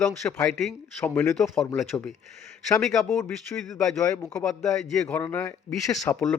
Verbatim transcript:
অংশে ফাইটিং সম্মিলিত ফর্মুলা ছবি। শামী কাপুর, বিশ্বজিৎ বা জয় মুখোপাধ্যায় যে ঘরানায় বিশেষ সাফল্য